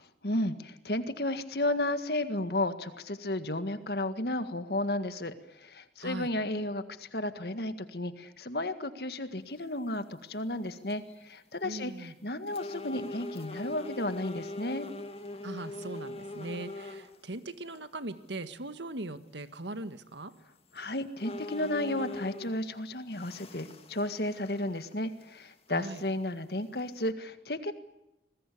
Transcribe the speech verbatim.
うん、点滴は必要な成分を直接静脈から補う方法なんです。水はい。分や栄養が口から取れないときに素早く吸収できるのが特徴なんですね。ただし、うん。何でもすぐに元気になるわけではないんですね。ああ、そうなんですね。点滴の中身って症状によって変わるんですか？はい、点滴の内容は体調や症状に合わせて調整されるんですね。脱はい。水なら電解質、低血